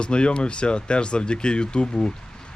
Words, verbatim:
Познайомився теж завдяки Ютубу